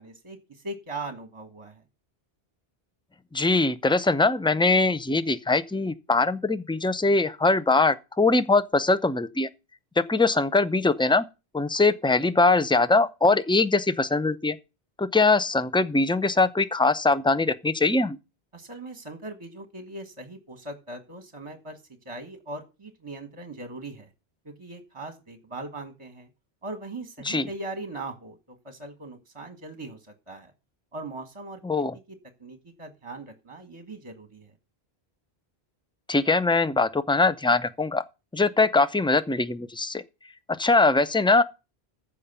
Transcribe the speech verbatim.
आने से किसे क्या अनुभव हुआ है? जी, दरअसल ना मैंने ये देखा है कि पारंपरिक बीजों से हर बार थोड़ी बहुत फसल तो मिलती है, जबकि जो संकर बीज होते हैं ना, उनसे पहली बार ज्यादा और एक जैसी फसल मिलती है। तो क्या संकर बीजों के साथ कोई खास सावधानी रखनी चाहिए हम? असल में संकर बीजों के लिए सही पोषक तत्व, समय पर सिंचाई और कीट नियंत्रण जरूरी है, क्योंकि ये खास देखभाल मांगते हैं। और वहीं सही जी। तैयारी ना हो तो फसल को नुकसान जल्दी हो सकता है। और मौसम और ओ, खेती की तकनीकी का ध्यान रखना ये भी जरूरी है। ठीक है, मैं इन बातों का ना ध्यान रखूंगा। मुझे लगता है काफी मदद मिलेगी मुझे इससे। अच्छा, वैसे ना